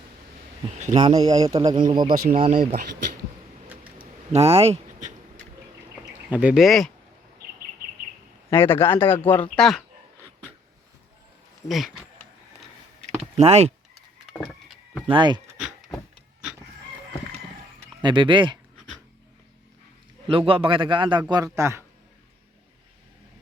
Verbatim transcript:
Si nanay ayaw talagang lumabas ng nanay ba? Nay? Na bebe? Nay, tagaan tagag kwarta. Eh. Nay? Nay? Nay bebe? Lugwa ba kay tagaan tagag kwarta?